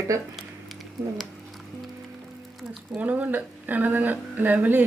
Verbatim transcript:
spoon കൊണ്ട് ഞാനതങ്ങ് level